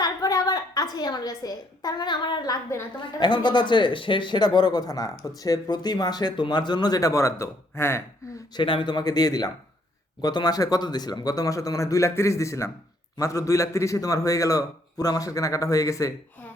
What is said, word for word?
তারপরে আবার আছে আমার কাছে, তার মানে আমার আর লাগবে না তোমার টাকা। এখন কথা হচ্ছে সেটা বড় কথা না, হচ্ছে প্রতি মাসে তোমার জন্য যেটা বরাদ্দ, হ্যাঁ সেটা আমি তোমাকে দিয়ে দিলাম। গত মাসে কত দিছিলাম? গত মাসে তো মনে হয় দুই লাখ তিরিশ দিছিলাম, মাত্র দুই লাখ তিরিশে তোমার হয়ে গেল, পুরো মাসের কেনাকাটা হয়ে গেছে।